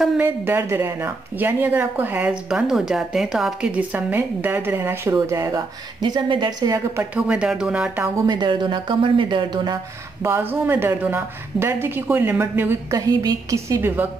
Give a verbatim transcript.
जिस्म में दर्द रहना, यानी अगर आपको हैज़ बंद हो जाते हैं तो आपके जिस्म में दर्द रहना शुरू हो जाएगा। जिस्म में दर्द से जाकर पट्ठों में दर्द होना, टांगों में दर्द होना, कमर में दर्द होना, बाजुओं में दर्द होना। दर्द की कोई लिमिट नहीं होगी, कहीं भी किसी भी वक्त